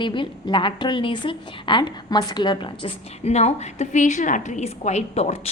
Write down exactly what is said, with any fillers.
labial, lateral nasal and muscular branches. Now the facial artery is quite tortuous.